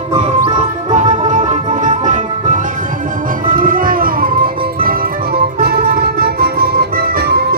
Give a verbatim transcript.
(no speech)